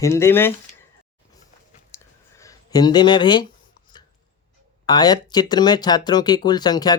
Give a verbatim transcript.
हिंदी में हिंदी में भी आयत चित्र में छात्रों की कुल संख्या